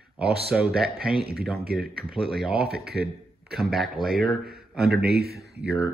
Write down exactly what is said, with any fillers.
Also, that paint, if you don't get it completely off, it could come back later underneath your